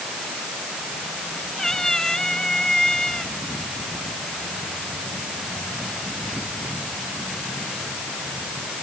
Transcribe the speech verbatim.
(no speech)